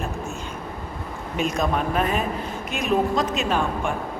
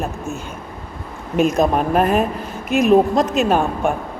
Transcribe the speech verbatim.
लगती है। मिल का मानना है कि लोकमत के नाम पर